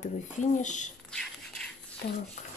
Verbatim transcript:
Финиш. Так,